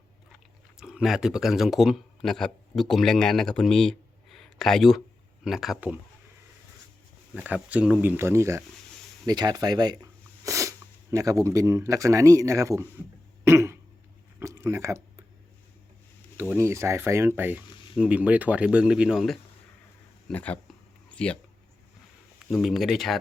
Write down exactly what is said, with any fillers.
หน้าตึกประกันสังคมนะครับอยู่กรมแรงงานนะครับเพิ่นมีขายอยู่นะครับผมนะครับซึ่งนุ่มบิ่มตัวนี้ก็ได้ชาร์จไฟไว้นะครับผมเป็นลักษณะนี้นะครับผม นะครับตัวนี้สายไฟมันไปนุ่มบิ่มไม่ได้ถอดให้เบิ้งด้วยพี่น้องเด้อนะครับเสียบนุ่มบิ่มก็ได้ชาร์จ